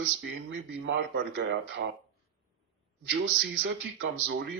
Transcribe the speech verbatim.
Spain में बीमार पड़ गया था, जो सीज़र की कमजोरी